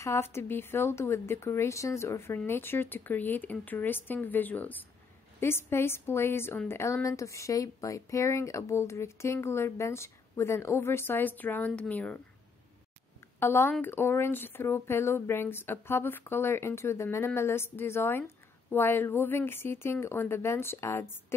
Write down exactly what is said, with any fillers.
have to be filled with decorations or furniture to create interesting visuals. This space plays on the element of shape by pairing a bold rectangular bench with an oversized round mirror. A long orange throw pillow brings a pop of color into the minimalist design, while woven seating on the bench adds